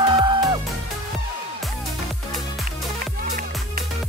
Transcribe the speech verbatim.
(no speech)